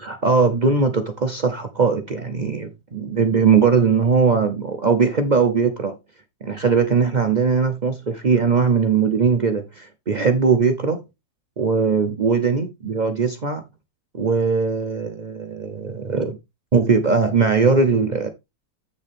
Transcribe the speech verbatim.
اه، بدون ما تتكسر حقائق يعني، ب- بمجرد ان هو او بيحب او بيكره. يعني خلي بالك ان احنا عندنا هنا في مصر في انواع من المديرين كده، بيحب وبيكره، ووداني بيقعد يسمع، و وبيبقى معيار